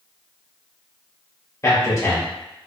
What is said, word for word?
Chapter ten.